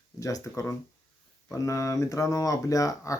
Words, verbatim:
जास्त करून. पण मित्रांनो, आपल्या